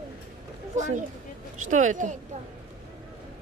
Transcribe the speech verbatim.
Что это?